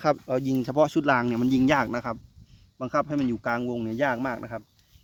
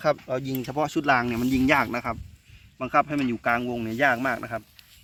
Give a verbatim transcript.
ครับเรายิงเฉพาะชุดรางเนี่ยมันยิงยากนะครับบังคับให้มันอยู่กลางวงเนี่ยยากมากนะครับ